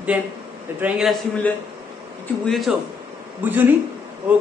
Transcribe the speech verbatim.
Then the triangular similar. Buঝেছো? বুঝুনি?